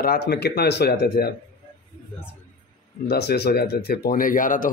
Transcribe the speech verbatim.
रात में कितना बजे सो जाते थे आप? दस बजे सो जाते थे, पौने ग्यारह तो